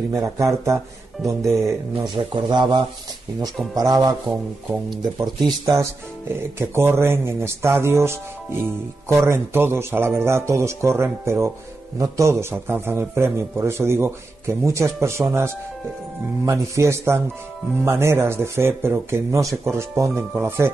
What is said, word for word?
Primera carta donde nos recordaba y nos comparaba con, con deportistas eh, que corren en estadios y corren todos, a la verdad todos corren, pero no todos alcanzan el premio. Por eso digo que muchas personas eh, manifiestan maneras de fe, pero que no se corresponden con la fe.